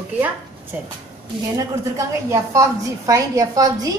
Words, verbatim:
ஓகேயா? சரி, இது என்ன கொடுத்துருக்காங்க? f of g. Find f of g